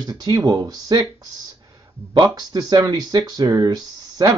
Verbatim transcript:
to T-Wolves six. Bucks to seventy-sixers seven.